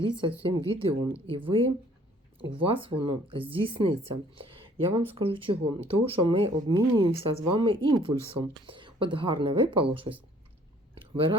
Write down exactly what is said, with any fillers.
Дивіться цим відео, і ви, у вас воно здійсниться. Я вам скажу чого. Тому що ми обмінюємося з вами імпульсом. От гарне випало щось. Ви